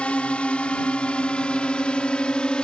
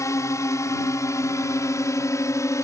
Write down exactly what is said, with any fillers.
(no speech)